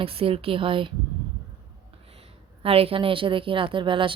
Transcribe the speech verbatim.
Silky হয়। আর এখানে এসে দেখি রাতের বেলা